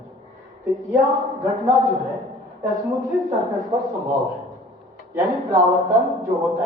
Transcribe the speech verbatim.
तो यह घटना जो है स्मूथली सरफेस पर संभव है, यानी परावर्तन जो होता है